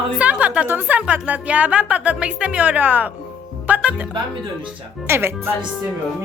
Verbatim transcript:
Sen patlat onu, sen patlat ya. Ben patlatmak istemiyorum. Patlat. Şimdi ben mi dönüşeceğim? Evet. Ben istemiyorum.